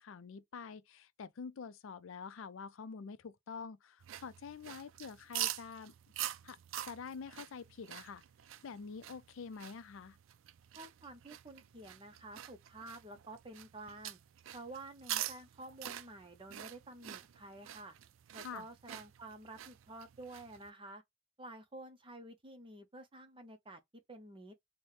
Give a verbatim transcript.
ข่าวนี้ไปแต่เพิ่งตรวจสอบแล้วค่ะว่าข้อมูลไม่ถูกต้องขอแจ้งไว้เผื่อใครจะพะจะได้ไม่เข้าใจผิดอะค่ะแบบนี้โอเคไหมอะคะข้อความที่คุณเขียนนะคะสุภาพแล้วก็เป็นกลางเพราะว่าเน้นแจ้งข้อมูลใหม่โดยไม่ได้ตำหนิใครค่ะแล้วค่ะก็แสดงความรับผิดชอบด้วยอะนะคะหลายคนใช้วิธีนี้เพื่อสร้างบรรยากาศที่เป็นมิตร